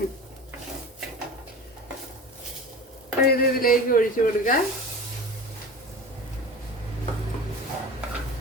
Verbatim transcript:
ഇത് ഇതിലേക്ക് ഒഴിച്ചു കൊടുക്കാം.